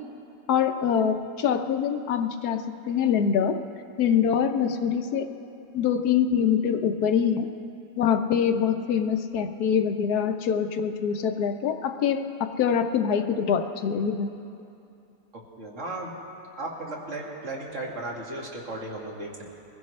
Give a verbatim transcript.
और अ, चौथे दिन आप जा सकते हैं लिंडौर। लिंडौर मसूरी से दो तीन किलोमीटर ऊपर ही है। वहाँ पे बहुत फेमस कैफे वगैरह, चर्च वर्च वो सब रहता है। आपके आपके और आपके भाई को तो बहुत अच्छा लगेगा। ओके हाँ, आप मतलब प्लान प्लानिंग गाइड बना दीजिए, उसके अकॉर्डिंग हम लोग देखते हैं।